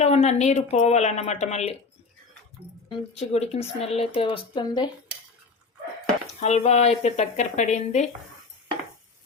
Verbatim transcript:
ఉన్న నీరు పోవాలన్నమాట. మళ్ళీ మంచి ఉడికిన స్మెల్ అయితే వస్తుంది. హల్వా అయితే దగ్గర పడింది.